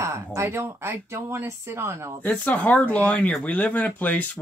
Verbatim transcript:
I don't, I don't want to sit on all this. It's a hard line here. We live in a place